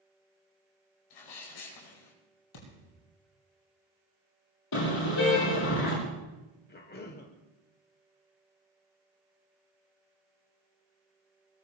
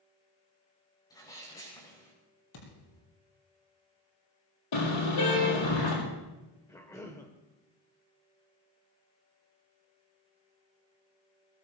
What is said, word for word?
(no speech)